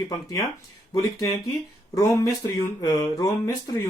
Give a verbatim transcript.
की पंक्तियां वो लिखते हैं कि रोम मिस्र रोम मिस्र